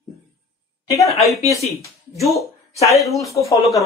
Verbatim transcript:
ठीक है ना, आईपीएसी जो सारे रूल्स को फॉलो कर